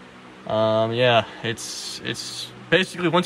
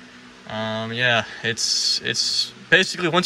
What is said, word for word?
Um, yeah, it's it's basically once